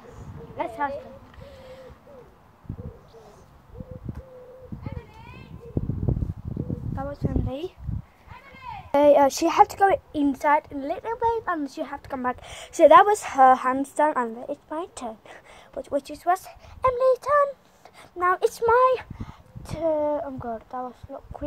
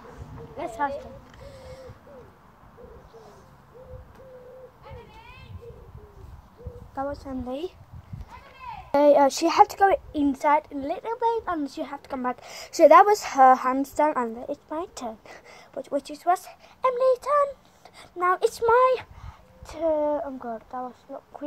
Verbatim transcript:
Let's faster. That was Sunday. Uh, she had to go inside a little bit and she had to come back. So that was her handstand and it's my turn. But which is was Emily's turn. Now it's my turn. Oh god, that was not quick.